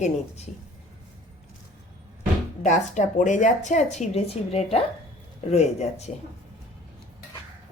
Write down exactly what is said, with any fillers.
নিচ্ছি। ডাস্টটা পড়ে যাচ্ছে আর ছিবড়ে ছিবড়েটা রয়ে যাচ্ছে।